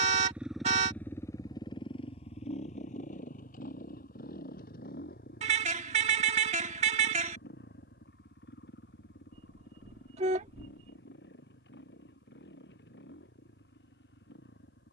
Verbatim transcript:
(no speech)